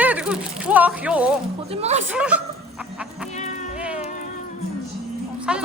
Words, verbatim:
이거 좋아, 귀여워. 거짓말하지 마.